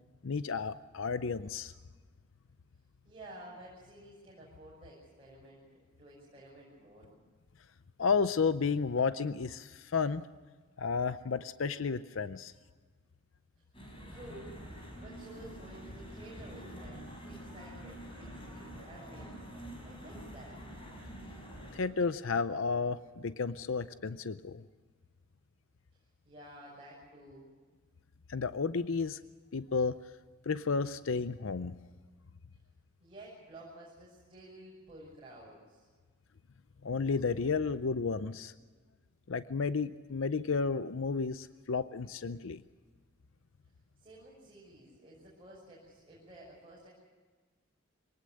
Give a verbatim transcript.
niche au- audience. Yeah, web series can afford the experiment to experiment more. Also, being watching is fun, uh, but especially with friends. True, but so is going to the theater with friends. The excitement, big screen, crowded. I miss that. Theaters have uh, become so expensive though, Yeah, that too. and the O T Ts people prefer staying home. Yet blockbusters still pull crowds. Only the real good ones, like Medi- Medicare movies, flop instantly. Same with series. It's the first episode. If the first